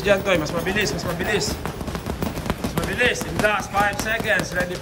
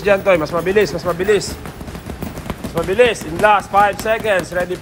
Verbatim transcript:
Diyan, Toy. Mas mabilis, mas mabilis. Mas mabilis. In last five seconds. Ready